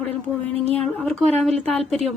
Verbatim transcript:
എവിടെയെങ്കിലും പോവുകയാണെങ്കിൽ അവർക്ക് വരാൻ വലിയ താല്പര്യം